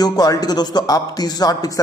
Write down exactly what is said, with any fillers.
quality को दोस्तों आप तीन सौ साठ पिक्सल